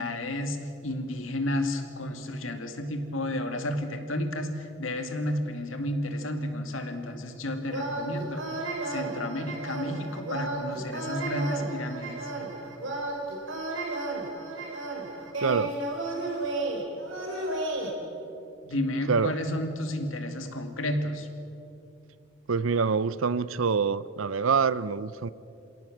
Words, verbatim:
comunidades indígenas construyendo este tipo de obras arquitectónicas, debe ser una experiencia muy interesante, Gonzalo. Entonces yo te recomiendo Centroamérica, México, para conocer esas grandes pirámides. Claro, Dime claro. cuáles son tus intereses concretos. Pues mira, me gusta mucho navegar, me gusta